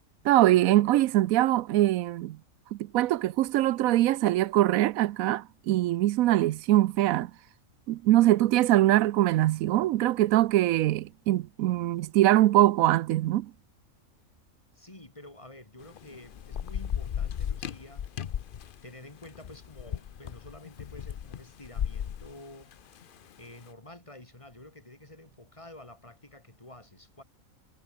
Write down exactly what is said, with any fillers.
Todo bien. Oye, Santiago, eh, te cuento que justo el otro día salí a correr acá y me hizo una lesión fea. No sé, ¿tú tienes alguna recomendación? Creo que tengo que en- mm, estirar un poco antes, ¿no? Sí, pero a ver, yo creo que es muy importante, Lucía, tener en cuenta pues como, pues no solamente puede ser como un estiramiento eh, normal, tradicional, yo creo que tiene que ser enfocado a la práctica que tú haces.